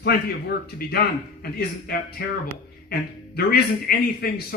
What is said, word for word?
plenty of work to be done, and isn't that terrible? And there isn't anything so